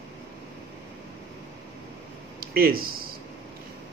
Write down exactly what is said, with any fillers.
is